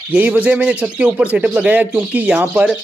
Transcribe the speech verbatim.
यही वजह मैंने छत के ऊपर सेटअप लगाया, क्योंकि यहाँ पर